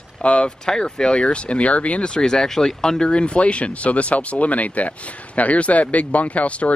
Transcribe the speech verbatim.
of tire failures in the R V industry is actually under inflation, so this helps eliminate that. Now here's that big bunkhouse storage